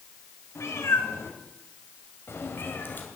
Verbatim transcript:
(no speech)